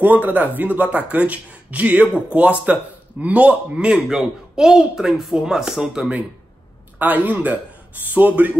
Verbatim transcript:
contra da vinda do atacante Diego Costa no Mengão. Outra informação também, ainda sobre